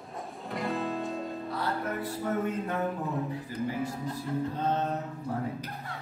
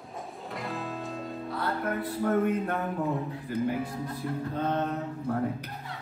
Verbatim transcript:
I don't smoke weed no more, cause it makes me too hard money.